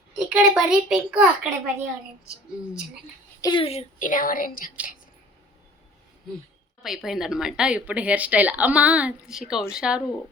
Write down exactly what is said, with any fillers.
ఇక్కడ bury pink, అక్కడ bury orange. ఇరు ఇది ఆరెంజ్ అయిపోయింది అనమాట. ఇప్పుడు హెయిర్ స్టైల్ అమ్మా శిక హుషారు.